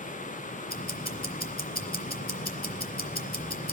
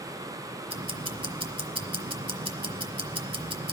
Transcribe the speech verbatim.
(no speech)